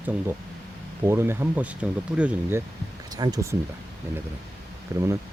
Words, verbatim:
정도, 보름에 한 번씩 정도 뿌려주는 게 가장 좋습니다. 얘네들은. 그러면은